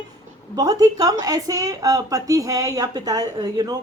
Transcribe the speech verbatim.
बहुत ही कम ऐसे पति है या पिता यू नो